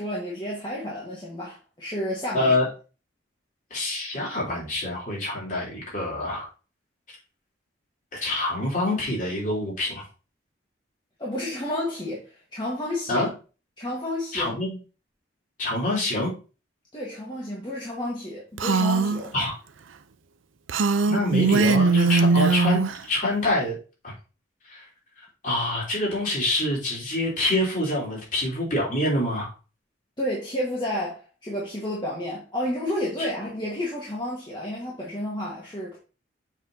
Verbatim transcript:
说你就直接猜出来了，那行吧，是下半身。呃，下半身会穿戴一个长方体的一个物品。呃，不是长方体，长方形，啊，长方形。长长方形。对，长方形不是长方体，不是长方体。啊，那没理由就穿哦穿穿戴啊，这个东西是直接贴附在我们的皮肤表面的吗？对，贴附在这个皮肤的表面。哦，你这么说也对啊，也可以说长方体了，因为它本身的话是